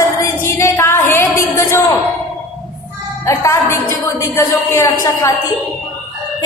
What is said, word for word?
जी ने कहा, हे दिग्गजों, अर्थात दिग्गजों दिग्गजों के रक्षक हाथी,